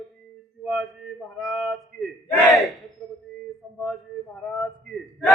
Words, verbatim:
शिवाजी महाराज की जय, छत्रपति संभाजी महाराज की जय।